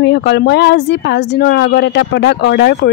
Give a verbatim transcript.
সকল মই আজি পাঁচ দিনৰ আগত এটা প্ৰডাক্ট অৰ্ডাৰ কৰি